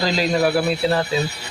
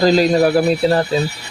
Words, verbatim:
relay na gagamitin natin.